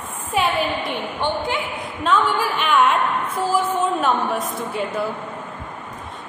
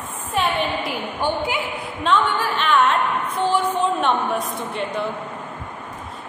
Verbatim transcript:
seventeen. Okay. Now we will add four four numbers together.